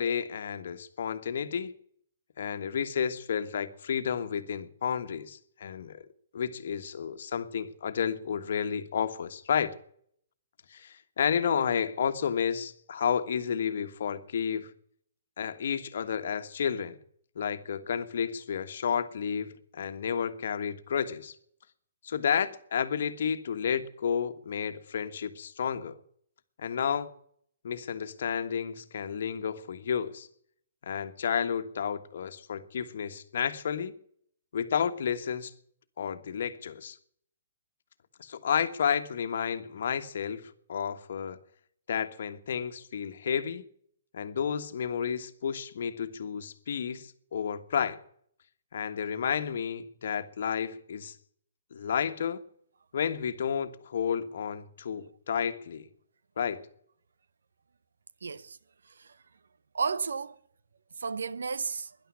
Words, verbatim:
play and uh, spontaneity, and recess felt like freedom within boundaries, and uh, which is uh, something adulthood rarely offers, right? And you know, I also miss how easily we forgave uh, each other as children, like uh, conflicts were short lived and never carried grudges. So that ability to let go made friendships stronger. And now misunderstandings can linger for years, and childhood taught us forgiveness naturally without lessons or the lectures. So I try to remind myself of uh, that when things feel heavy, and those memories push me to choose peace over pride. And they remind me that life is lighter when we don't hold on too tightly. Right? Yes. Also, forgiveness